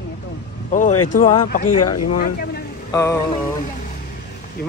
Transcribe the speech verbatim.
Ito. Oo, ito ah, paki yung mga... Oo.